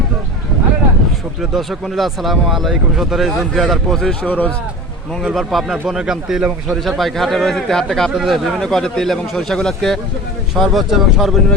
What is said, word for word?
সুপ্রিয় দর্শক মন্ডলী, আসসালামু আলাইকুম। সতেরোই জুন দুই হাজার পঁচিশ রোজ মঙ্গলবার পাবনার বনগ্রাম তেল এবং সরিষার পাইকারি হাটে রয়েছে। হাট থেকে আপনাদের বিভিন্ন কোয়ালিটির তেল এবং সরিষাগুলো আজকে সর্বোচ্চ এবং সর্বনিম্ন